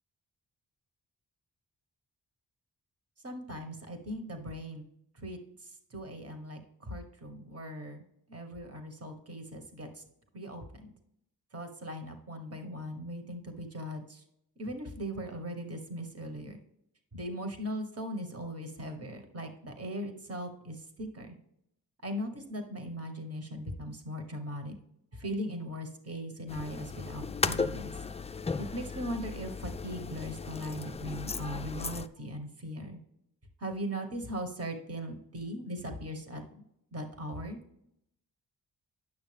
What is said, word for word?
Sometimes I think the brain treats two a m like courtroom where every unresolved cases gets reopened. Thoughts line up one by one, waiting to be judged, even if they were already dismissed earlier. The emotional zone is always heavier, like the air itself is thicker. I noticed that my imagination becomes more dramatic, feeling in worst case scenarios without evidence. It makes me wonder if fatigue blurs the line between uh, reality and fear. Have you noticed how certainty disappears at that hour?